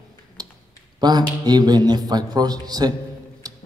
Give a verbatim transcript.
But even if I cross it